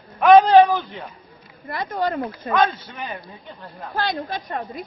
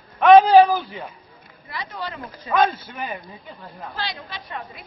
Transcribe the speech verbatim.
აბე ელოზია რატო არ მოგცემ? არ სვე, მე კითხავს რა. თქვენ უკაცრავდით?